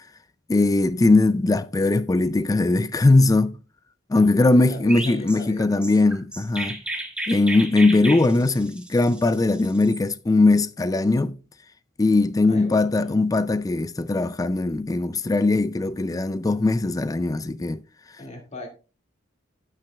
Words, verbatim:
eh, tiene las peores políticas de descanso, aunque creo Mex- Claro, esa, Mex- esa México es. también, ajá. En, en Perú, al menos en gran parte de Latinoamérica, es un mes al año. Y tengo un Ahí va. pata, un pata que está trabajando en, en Australia y creo que le dan dos meses al año, así que En España.